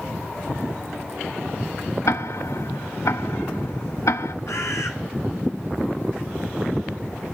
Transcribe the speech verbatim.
(no speech)